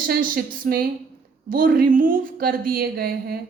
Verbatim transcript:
relationships में वो remove कर दिए गए हैं,